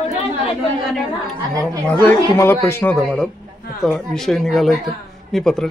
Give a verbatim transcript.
माझा एक तुम्हाला प्रश्न होता मॅडम, आता विषय निघालाय तर मी पत्रकार